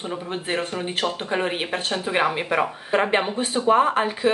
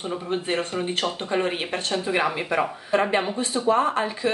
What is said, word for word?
sono proprio zero, sono diciotto calorie per cento grammi però. Ora abbiamo questo qua al curry